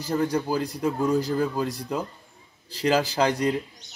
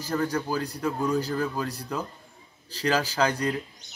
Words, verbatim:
হিসেবে যে পরিচিত, গুরু হিসেবে পরিচিত সিরাজ সাইজির